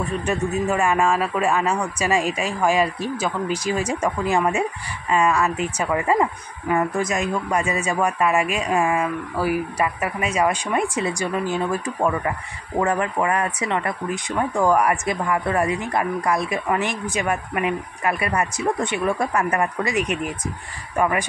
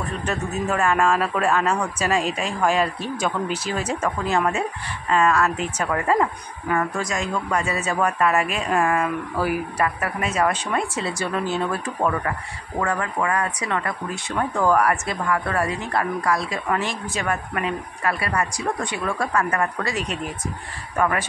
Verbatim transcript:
ওষুধটা দুদিন ধরে আনা আনা করে আনা হচ্ছে না, এটাই হয় আর কি। যখন বেশি হয়ে যায় তখনই আমাদের আনতে ইচ্ছা করে, তাই না? তো যাই হোক, বাজারে যাব, আর তার আগে ওই ডাক্তারখানায় যাওয়ার সময় ছেলের জন্য নিয়ে নেবো একটু পরোটা। ওর আবার পড়া আছে নটা কুড়ির সময়, তো আজকে ভাতও রাঁধিনি, কারণ কালকে অনেক ভিজে ভাত, মানে কালকের ভাত ছিল, তো সেগুলোকে পান্তা ভাত করে রেখে দিয়েছি। তো আমরা